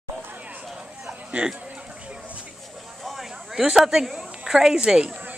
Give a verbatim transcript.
Do something crazy.